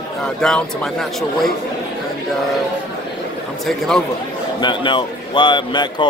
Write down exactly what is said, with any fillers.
uh, down to my natural weight, and uh, I'm taking over. Now, now, why Matt Carl?